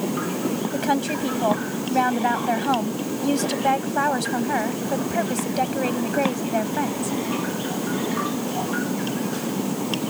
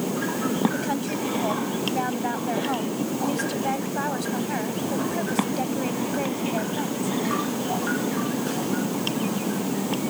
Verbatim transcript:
The country people, round about their home, used to beg flowers from her for the purpose of decorating the graves of their friends.